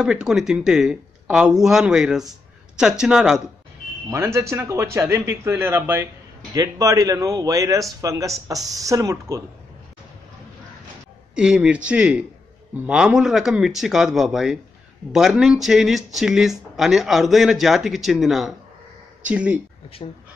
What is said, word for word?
పెట్టుకొని తింటే ఆ వుహాన్ వైరస్ చచ్చినా రాదు. మనం చచ్చినాక వచ్చి అదేం పీకుతుంది లేరు అబ్బాయి. డెడ్ బాడీలను వైరస్ ఫంగస్ అస్సలు ముట్టుకోదు. ఈ మిర్చి మామూలు రకం మిర్చి కాదు బాబాయ్. బర్నింగ్ చైనీస్ చిల్లీస్ అనే అరుదైన జాతికి చెందిన చిల్లీ.